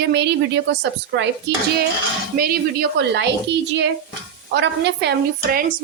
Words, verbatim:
मेरी वीडियो को सब्सक्राइब कीजिए, मेरी वीडियो को लाइक कीजिए और अपने फैमिली फ्रेंड्स